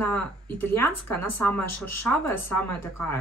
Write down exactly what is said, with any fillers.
Итальянская, она самая шершавая, самая такая